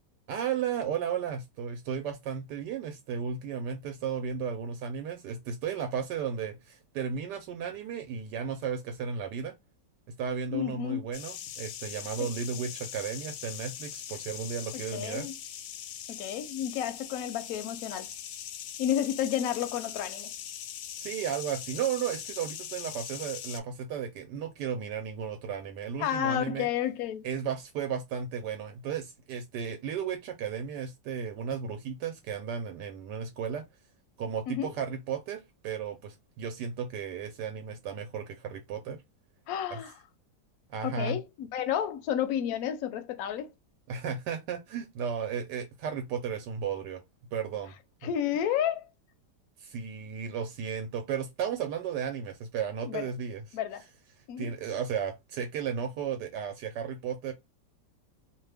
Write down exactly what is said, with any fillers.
Hola, hola, hola, estoy, estoy bastante bien. Este, últimamente he estado viendo algunos animes. Este, estoy en la fase donde terminas un anime y ya no sabes qué hacer en la vida. Estaba viendo uno muy Ujú. bueno, este, llamado Little Witch Academia, está en Netflix, por si algún día lo Ok, quieres mirar. ok. ¿Y qué haces con el vacío emocional? Y necesitas llenarlo con otro anime. Sí, algo así. No, no, es que ahorita estoy en la faceta, en la faceta de que no quiero mirar ningún otro anime. El último Ah, ok, anime ok. es, bas- fue bastante bueno. Entonces, este, Little Witch Academia, este, unas brujitas que andan en, en una escuela, como tipo Ujú. Harry Potter, pero pues yo siento que ese anime está mejor que Harry Potter. As- ¡Ah! Ok, Ajá. bueno, son opiniones, son respetables. No, eh, eh, Harry Potter es un bodrio, perdón. ¿Qué? Sí, lo siento, pero estamos hablando de animes, espera, no te Bueno, desvíes. ¿verdad? Tiene- Ujú. o sea, sé que el enojo de- hacia Harry Potter